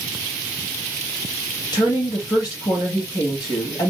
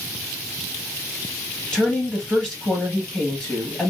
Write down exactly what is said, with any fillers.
Turning the first corner he came to,